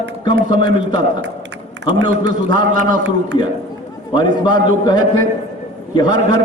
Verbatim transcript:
कम समय मिलता था, हमने उसमें सुधार लाना शुरू किया। और इस बार जो कहे थे कि हर घर